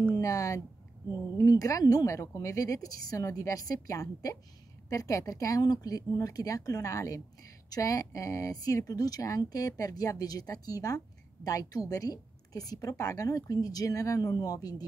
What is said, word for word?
in, in gran numero, come vedete ci sono diverse piante. Perché? Perché è un'orchidea clonale, cioè eh, si riproduce anche per via vegetativa dai tuberi che si propagano e quindi generano nuovi individui.